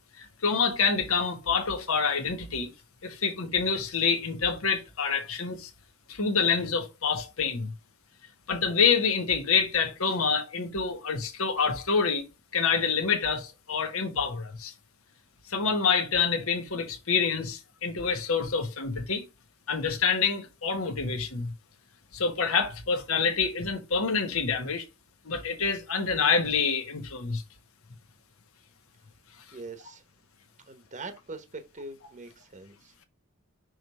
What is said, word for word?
Trauma can become part of our identity if we continuously interpret our actions through the lens of past pain. But the way we integrate that trauma into our, sto- our story can either limit us or empower us. Someone might turn a painful experience into a source of empathy, understanding, or motivation. So perhaps personality isn't permanently damaged, but it is undeniably influenced. Yes, and that perspective makes sense.